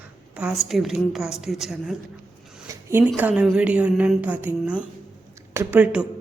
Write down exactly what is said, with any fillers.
Positive bring positive channel. இன்றைக்கான video என்னன்னு பார்த்தீங்கன்னா ட்ரிபிள் டூ